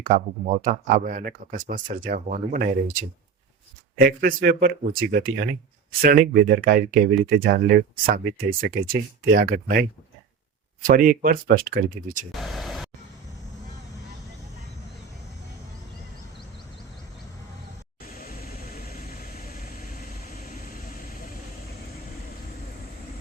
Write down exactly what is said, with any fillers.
કાબુમાં આવતા આ ભયાનક અકસ્માત સર્જાયો હોવાનું મનાઈ રહ્યું છે. એક્સપ્રેસ વે પર ઊંચી ગતિ અને ક્ષણિક બેદરકારી કેવી રીતે જાનલેવા સાબિત થઈ શકે છે તે આ ઘટનાએ ફરી એકવાર સ્પષ્ટ કરી દીધું છે.